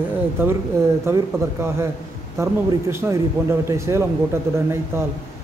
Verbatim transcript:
தவிர் தவிர்ப்பதற்காக தருமபுரி, கிருஷ்ணகிரி போன்றவற்றை சேலம் கோட்டத்துடன் இணைத்தால்